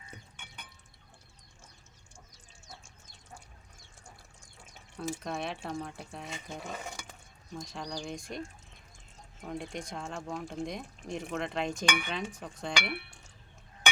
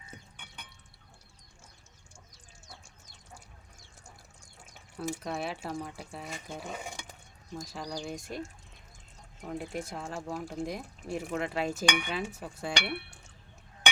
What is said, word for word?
వంకాయ టమాటకాయ కర్రీ మసాలా వేసి వండితే చాలా బాగుంటుంది. మీరు కూడా ట్రై చేయండి ఫ్రెండ్స్ ఒకసారి.